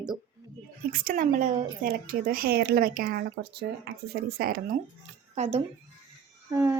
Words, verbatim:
Next നമ്മൾ select ചെയ്ത് ഹെയറിൽ വയ്ക്കാനുള്ള കുറച്ച് ആക്സസറീസ് ആയിരുന്നു. അപ്പം അതും